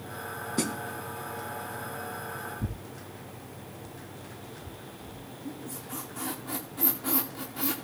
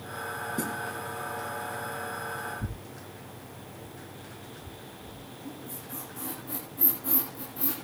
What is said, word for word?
(no speech)